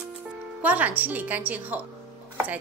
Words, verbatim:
刮掌清理干净后，再